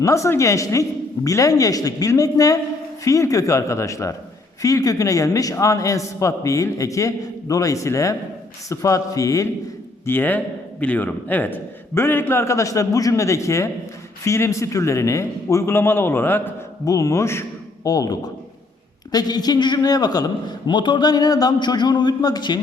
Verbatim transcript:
Nasıl gençlik? Bilen gençlik. Bilmek ne? Fiil kökü arkadaşlar. Fiil köküne gelmiş. An en sıfat fiil eki. Dolayısıyla sıfat fiil diye biliyorum. Evet. Böylelikle arkadaşlar bu cümledeki fiilimsi türlerini uygulamalı olarak bulmuş olduk. Peki ikinci cümleye bakalım. Motordan inen adam çocuğunu uyutmak için